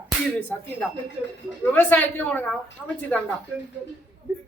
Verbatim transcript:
இது சத்தியம்டா. விவசாயத்தையும் உனக்கு அமைச்சு தான்டா.